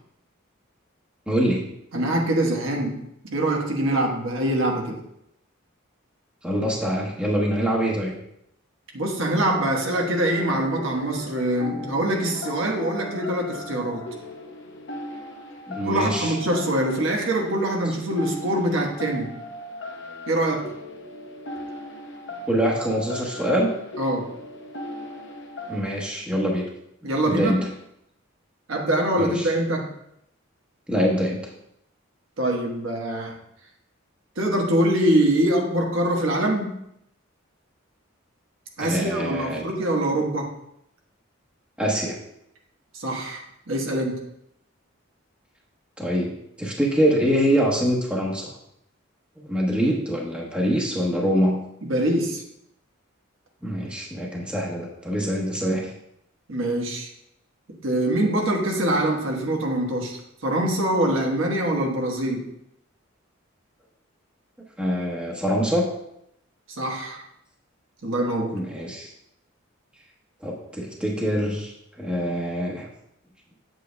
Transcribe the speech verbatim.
قول لي. انا قاعد كده زهقان. ايه رايك تيجي نلعب اي لعبه كده؟ خلاص تعال يلا بينا نلعب ايه طيب؟ بص، هنلعب اسئله كده، ايه معلومات عن مصر. هقول لك السؤال واقول لك ليه ثلاث اختيارات. كل واحد ماشي. تمنتاشر سؤال، وفي الاخر كل واحد هنشوف السكور بتاع التاني. ايه رايك؟ كل واحد خمستاشر سؤال. اه. ماشي يلا بينا. يلا ابدأ انت. بينا. ابدا انا ولا تبدا ماشي. انت؟ لا ابدأ انت. طيب، آه، تقدر تقول لي ايه اكبر قاره في العالم؟ اسيا ولا آه... افريقيا ولا اوروبا؟ آسيا. صح، اسال انت. طيب تفتكر ايه هي عاصمة فرنسا؟ مدريد ولا باريس ولا روما؟ باريس. ماشي ده كان سهل ده، طب اسأل انت سؤال. ماشي. مين بطل كأس العالم في ألفين وتمنتاشر؟ فرنسا ولا ألمانيا ولا البرازيل؟ آه... فرنسا. صح، الله ينور. ماشي. طب تفتكر آه...